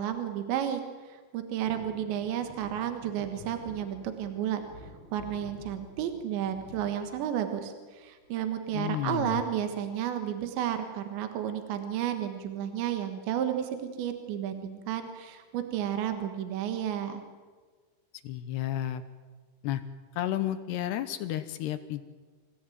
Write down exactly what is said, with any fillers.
alam lebih baik. Mutiara budidaya sekarang juga bisa punya bentuk yang bulat, warna yang cantik, dan kilau yang sama bagus. Nilai mutiara Hmm, iya ya. alam biasanya lebih besar karena keunikannya dan jumlahnya yang jauh lebih sedikit dibandingkan mutiara budidaya. Siap. Nah, kalau mutiara sudah siap